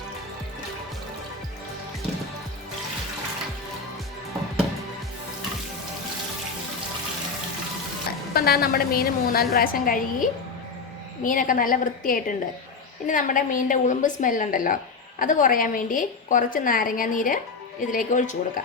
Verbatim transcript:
ഇപ്പം എന്താ നമ്മുടെ മീൻ മൂന്നാല് പ്രാവശ്യം കഴുകി മീനൊക്കെ നല്ല വൃത്തിയായിട്ടുണ്ട്. ഇനി നമ്മുടെ മീനിൻ്റെ ഉളുമ്പ് സ്മെല്ലുണ്ടല്ലോ അത് കുറയാൻ വേണ്ടി കുറച്ച് നാരങ്ങ നീര് ഇതിലേക്ക് ഒഴിച്ചു കൊടുക്കാം.